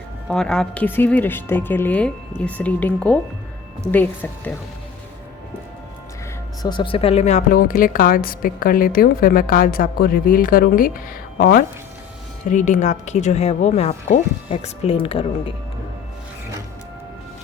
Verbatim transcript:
और आप किसी भी रिश्ते के लिए इस रीडिंग को देख सकते हो। सो so, सबसे पहले मैं आप लोगों के लिए कार्ड्स पिक कर लेती हूँ, फिर मैं कार्ड्स आपको रिवील करूँगी और रीडिंग आपकी जो है वो मैं आपको एक्सप्लेन करूँगी।